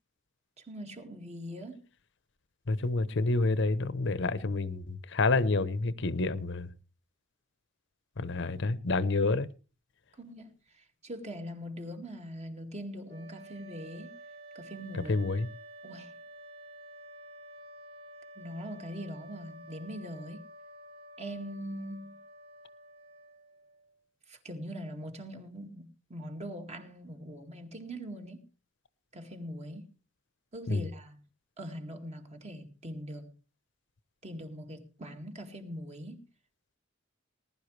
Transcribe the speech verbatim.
Chung là trộm vía. Nói chung là chuyến đi Huế đấy nó cũng để lại cho mình khá là nhiều những cái kỷ niệm mà gọi là ấy đấy, đáng nhớ đấy. Công nhận. Chưa kể là một đứa mà lần đầu tiên được uống cà phê Huế, cà phê Cà phê muối. muối. Ui, nó là một cái gì đó mà đến bây giờ ấy em kiểu như là là một trong những món đồ ăn đồ uống mà em thích nhất luôn ấy, cà phê muối. Ước Ừ. gì là ở Hà Nội mà có thể tìm được tìm được một cái quán cà phê muối